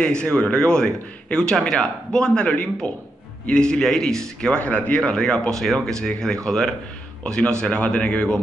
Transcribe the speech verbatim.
Sí, seguro, lo que vos digas. Escuchá, mira, vos andá al Olimpo y decirle a Iris que baje a la tierra, le diga a Poseidón que se deje de joder, o si no se las va a tener que ver con